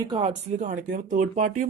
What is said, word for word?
കാർഡ്സിൽ കാണിക്കുന്ന തേർഡ് പാർട്ടിയും